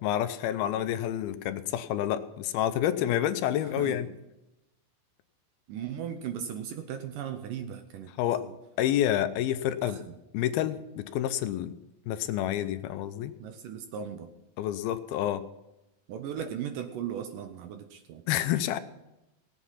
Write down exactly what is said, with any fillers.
ما اعرفش حقيقة المعلومة دي هل كانت صح ولا لا، بس ما اعتقدش، ما يبانش عليهم قوي يعني. ممكن، بس الموسيقى بتاعتهم فعلا غريبة كانت. هو اي اي فرقة ميتال بتكون نفس ال... نفس النوعية دي، فاهم قصدي؟ نفس الاسطمبة. بالظبط اه. هو بيقول لك الميتال كله اصلا عبادة الشيطان. مش عارف.